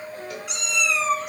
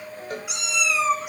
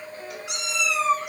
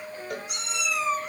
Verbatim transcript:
(no speech)